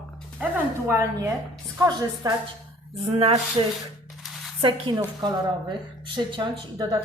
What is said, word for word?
ewentualnie skorzystać z naszych cekinów kolorowych, przyciąć i dodatkowo